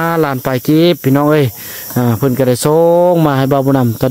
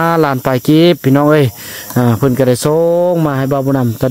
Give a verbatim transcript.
ลานปลายกีบพี่น้องเอ้ยอ่าเพิ่นก็ได้ส่งมาให้บ่าวบุญนำ